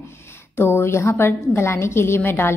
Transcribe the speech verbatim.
तो यहाँ पर गलाने के लिए मैं डाल